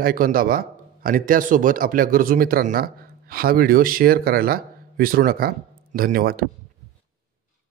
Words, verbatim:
Icon दाबा आणि त्यासोबत आपल्या गरजू मित्रांना हा व्हिडिओ शेअर करायला विसरू नका. धन्यवाद.